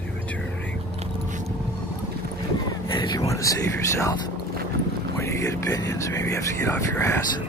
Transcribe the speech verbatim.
New eternity. And if you want to save yourself, when you get opinions, maybe you have to get off your ass and